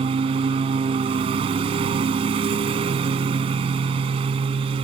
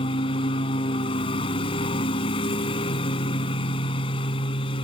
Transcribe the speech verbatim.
(no speech)